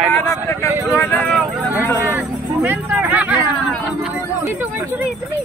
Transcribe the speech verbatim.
Mentor. Ito, actually, ito.